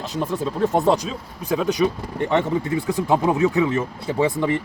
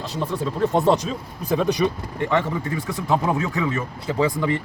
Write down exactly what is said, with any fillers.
aşınmasına sebep oluyor. Fazla açılıyor. Bu sefer de şu e, ayakkabılık dediğimiz kısım tampona vuruyor, kırılıyor. İşte boyasında bir